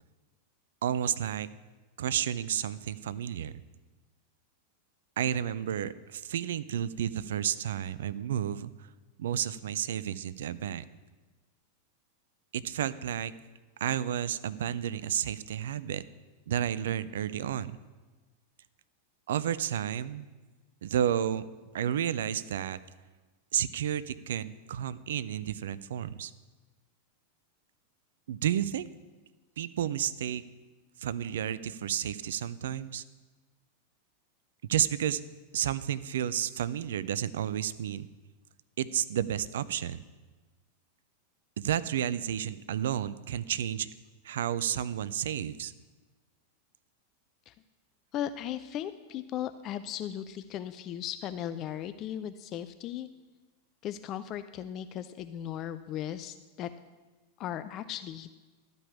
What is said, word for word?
almost like questioning something familiar. I remember feeling guilty the first time I moved most of my savings into a bank. It felt like I was abandoning a safety habit that I learned early on. Over time, though, I realized that security can come in in different forms. Do you think people mistake familiarity for safety sometimes? Just because something feels familiar doesn't always mean it's the best option. That realization alone can change how someone saves. Well, I think people absolutely confuse familiarity with safety because comfort can make us ignore risks that are actually